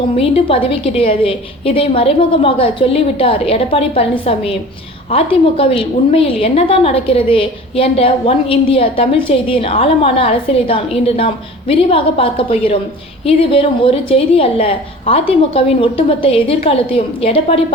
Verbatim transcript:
மீண்டும் பதவி கிடையாது. இதை மறைமுகமாக சொல்லிவிட்டார் எடப்பாடி பழனிசாமி. அதிமுகவில் உண்மையில் என்னதான் நடக்கிறது என்ற ஒன் இந்தியா தமிழ் செய்தியின் ஆழமான அரசியலை தான் இன்று நாம் விரிவாக பார்க்க போகிறோம். இது வெறும் ஒரு செய்தி அல்ல. அதிமுகவின் ஒட்டுமொத்த எதிர்காலத்தையும் எடப்பாடி